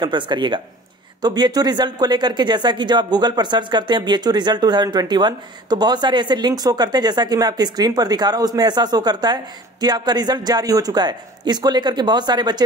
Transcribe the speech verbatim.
Press करिएगा। तो BHU result को लेकर के जैसा कि जब आप गूगल पर सर्च करते हैं BHU result two thousand twenty one तो बहुत सारे ऐसे लिंक शो करते हैं, जैसा कि मैं आपकी स्क्रीन पर दिखा रहा हूं, उसमें ऐसा शो करता है कि आपका रिजल्ट जारी हो चुका है। इसको लेकर के बहुत सारे बच्चे